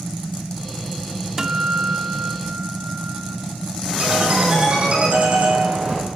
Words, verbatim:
(no speech)